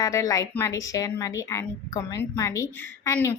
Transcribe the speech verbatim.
like ಮಾಡಿ, share ಮಾಡಿ and comment ಮಾಡಿ ಆ್ಯಂಡ್ ನಿಮ್ಮ